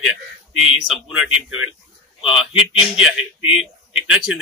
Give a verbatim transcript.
ती संपूर्ण टीम ठेवेल. ही टीम जी आहे ती एकनाथ शिंदे